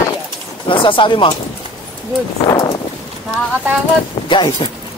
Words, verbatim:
Ayos. Ano sasabi mo? Good. Nakakatakot. Guys,